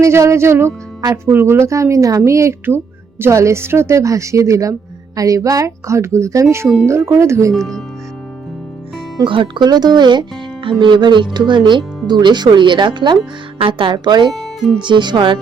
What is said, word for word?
জলে জ্বলুক আর ফুলগুলোকে আমি নামিয়ে একটু জলের স্রোতে ভাসিয়ে দিলাম। আর এবার ঘটগুলোকে আমি সুন্দর করে ধুয়ে নিলাম। ঘটগুলো ধুয়ে আমি এবার একটুখানি দূরে সরিয়ে রাখলাম আর তারপরে যে সরা